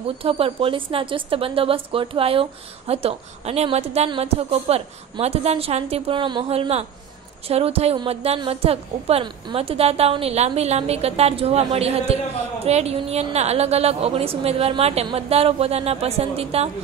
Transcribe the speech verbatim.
बूथों पर पोलीसना चुस्त बंदोबस्त गोठवायो हतो अने मतदान मथको पर मतदान शांतिपूर्ण माहौल में शरू थयुं। मतदान मथक उपर मतदाताओनी लांबी लांबी कतार जोवा मळी हती। ट्रेड यूनियनना अलग अलग ओगनीस उमेदवार माटे मतदारो पोताना पसंदीदा